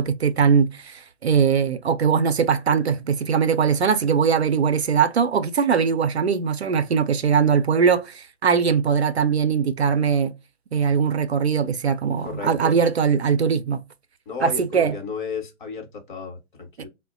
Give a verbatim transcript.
que esté tan, eh, o que vos no sepas tanto específicamente cuáles son, así que voy a averiguar ese dato, o quizás lo averigua ya mismo. Yo me imagino que llegando al pueblo alguien podrá también indicarme eh, algún recorrido que sea como a- Correcto. abierto al, al turismo. No, y en Así que... Colombia no es abierto a todo, tranquilo.